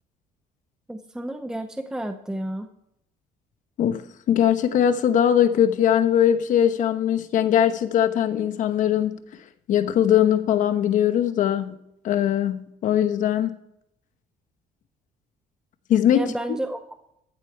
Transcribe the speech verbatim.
Sanırım gerçek hayatta ya. Of, gerçek hayatta daha da kötü. Yani böyle bir şey yaşanmış. Yani gerçi zaten insanların yakıldığını falan biliyoruz da e, o yüzden Ya hizmetçi bence o